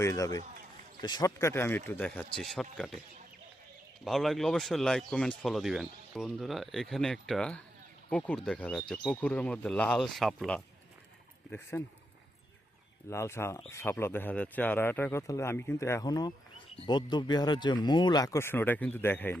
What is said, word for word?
হয়ে যাবে। তো শর্টকাটে আমি একটু দেখাচ্ছি, শর্টকাটে। ভালো লাগলে অবশ্যই লাইক কমেন্টস ফলো দিবেন। বন্ধুরা এখানে একটা পুকুর দেখা যাচ্ছে, পুকুরের মধ্যে লাল শাপলা দেখছেন, লাল শাপলা দেখা যাচ্ছে। আর একটা কথা হলো আমি কিন্তু এখনও বৌদ্ধ বিহারের যে মূল আকর্ষণ ওটা কিন্তু দেখাইনি।